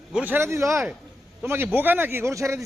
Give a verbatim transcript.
গরু ছেড়ে দিল হয়? তোমার কি বোকা নাকি? গরু ছেড়ে